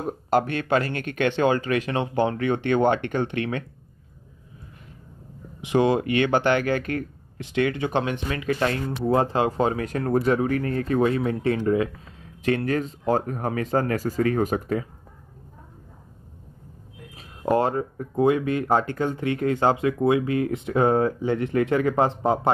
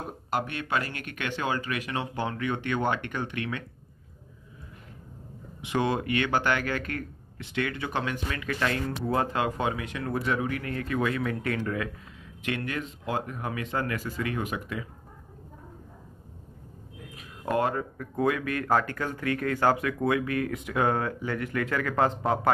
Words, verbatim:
अभी पढ़ेंगे कि कैसे ऑल्ट्रेशन ऑफ बाउंड्री होती है वो आर्टिकल थ्री में। सो so, ये बताया गया कि स्टेट जो कमेंसमेंट के टाइम हुआ था फॉर्मेशन, वो ज़रूरी नहीं है कि वही मेंटेन रहे, चेंजेस और हमेशा नेसेसरी हो सकते हैं। और कोई भी आर्टिकल थ्री के हिसाब से कोई भी लेजिस्लेचर के पास